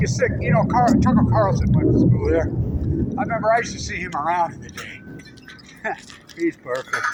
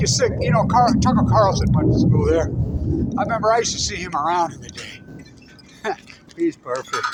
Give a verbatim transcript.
you sick, you know, Car Tucker Carlson went to school there. I remember I used to see him around in the day. He's perfect.